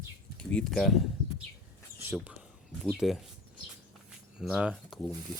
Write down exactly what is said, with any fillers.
квітка, щоб бути на клумбі.